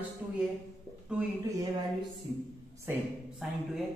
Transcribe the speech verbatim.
to A, to into a value same, sin two a